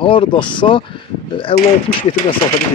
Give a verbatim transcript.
hardasa əlli altmış metr məsafədə